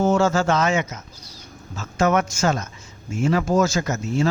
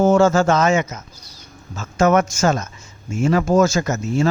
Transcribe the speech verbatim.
మనోరథదాయక Bhaktavatsala దీనపోషక Deena